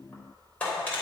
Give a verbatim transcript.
(no speech)